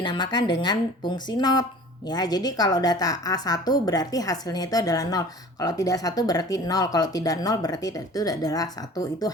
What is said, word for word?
dinamakan dengan fungsi not ya. Jadi kalau data A satu berarti hasilnya itu adalah nol. Kalau tidak satu berarti nol. Kalau tidak nol berarti itu adalah satu. Itu